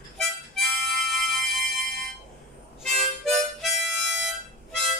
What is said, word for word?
(no speech)